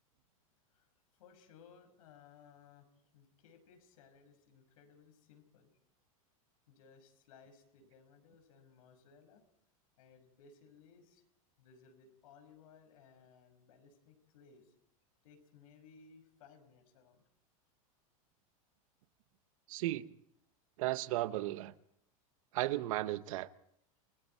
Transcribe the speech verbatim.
For sure, uh, capri salad is incredibly simple. Just slice the tomatoes and mozzarella, add basil leaves, drizzle with olive oil and balsamic leaves. Takes maybe five minutes around. See, that's double. I will manage that.